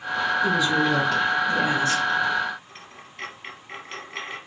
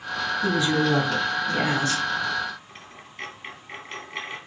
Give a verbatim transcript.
He was really lovely. He asked.